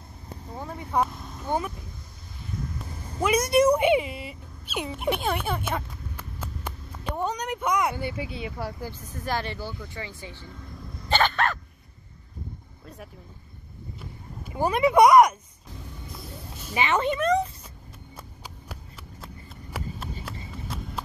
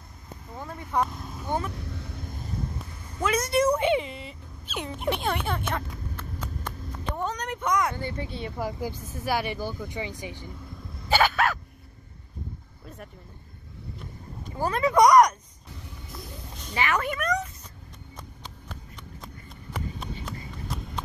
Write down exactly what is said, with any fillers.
It won't let me pop. It won't let... What is it doing? It won't let me pop. When they pick the apocalypse, this is at a local train station. What is that doing? It won't let me pause. Now he moves?